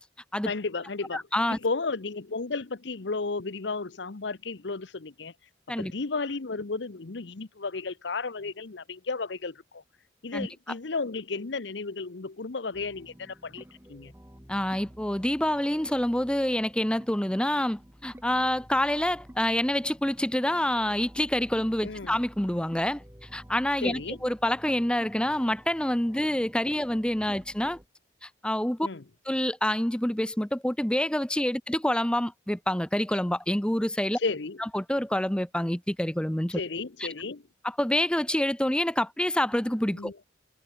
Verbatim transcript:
அது கண்டிப்பா, கண்டிப்பா. ஆ இப்போ நீங்க பொங்கல் பத்தி இவ்ளோ விரிவா ஒரு சாம்பாருக்கே இவ்ளோ இது சொன்னீங்க. அப்ப கண்டிப்பா, தீபாவளின்னு வரும்போது இன்னும் இனிப்பு வகைகள், கார வகைகள் நெறைய வகைகள் இருக்கும். இது கண்டிப்பா. இதுல உங்களுக்கு என்ன நினைவுகள்? உங்க குடும்ப வகையா நீங்க என்னென்ன பண்ணிட்டு இருக்கீங்க? ஆ இப்போ தீபாவளின்னு சொல்லும்போது எனக்கு என்ன தோணுதுன்னா, ஆ காலையில அ எண்ணெய் வச்சு குளிச்சுட்டு தான் இட்லி, கறி குழம்பு வச்சு ம். சாமி கும்பிடுவாங்க. ஆனா சரி. எனக்கு ஒரு பழக்கம் என்ன இருக்குன்னா, மட்டன் வந்து கறிய வந்து என்ன ஆச்சுன்னா, அ உப்பு, ம். தூள், அ இஞ்சி பூண்டு பேஸ்ட் மட்டும் போட்டு வேக வச்சு எடுத்துட்டு குழம்பா வைப்பாங்க. கறி குழம்பா. எங்க ஊரு சைட்ல சரி, தான் போட்டு ஒரு குழம்பு வைப்பாங்க. இட்லி கறி குழம்புன்னு சொல்லி. சரி, சரி. அப்ப வேக வச்சு எடுத்தோனயே எனக்கு அப்படியே சாப்பிடுறதுக்கு ம். பிடிக்கும்.